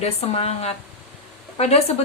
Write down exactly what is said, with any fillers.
udah semangat. Pada sebetulnya